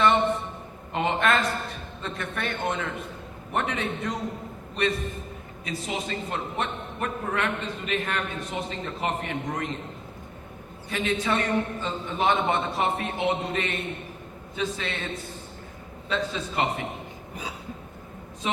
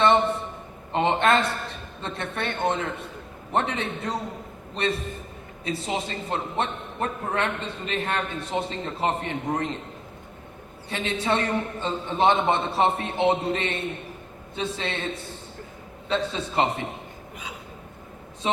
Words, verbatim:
uh, asked the cafe owners, what do they do with in sourcing for what what parameters do they have in sourcing the coffee and brewing it? Can they tell you a, a lot about the coffee, or do they just say it's that's just coffee?